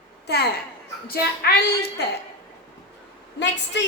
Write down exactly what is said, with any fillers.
ஜஅல்த. Next